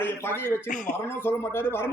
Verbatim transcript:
பதிய வச்சு வரணும் சொல்ல மாட்டாரு. வரணும்